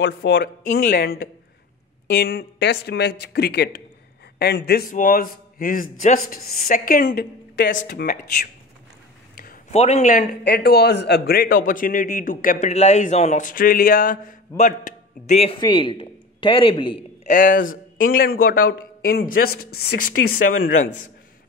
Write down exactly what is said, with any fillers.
for England in Test match cricket, and this was his just second Test match. For England, it was a great opportunity to capitalize on Australia, but they failed terribly as England got out in just sixty-seven runs.